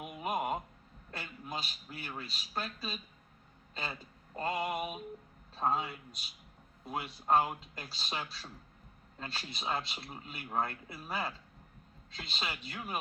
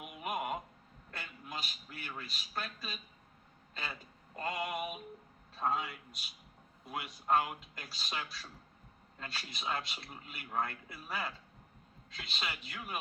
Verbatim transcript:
law, it must be respected at all times without exception. And she's absolutely right in that. She said, unilateral